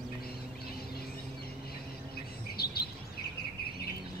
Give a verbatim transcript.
(no speech)